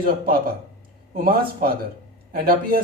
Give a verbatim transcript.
of Papa, Uma's father, and appears